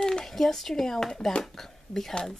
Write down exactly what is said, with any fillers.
And yesterday I went back because